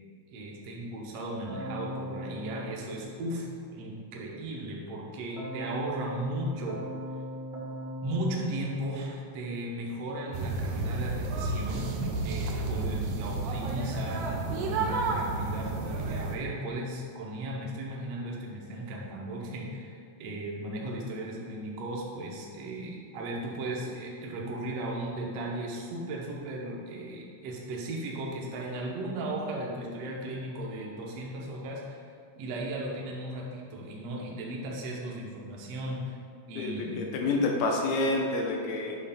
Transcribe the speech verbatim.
esté impulsado, manejado por la I A, eso es, uf, increíble, porque te ahorra mucho, mucho tiempo, te mejora la calidad de atención, eh, puedes, la optimiza muy rápida, porque, a ver, puedes con I A, me estoy imaginando esto y me está encantando, que eh, el manejo de historiales clínicos, pues, eh, a ver, tú puedes eh, recurrir a un detalle súper, súper eh, específico que está en alguna hoja de tu historial clínico de doscientas hojas y la I A lo tiene en un ratito y, no, y te evita sesgos de información. De, de que y te miente el paciente, de que